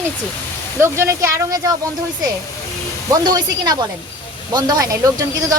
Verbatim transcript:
নিচ্ছি লোকজনের কি আড়ঙে যাওয়া বন্ধ হয়েছে? বন্ধ হয়েছে কিনা বলেন? বন্ধ হয় নাই। লোকজন কিন্তু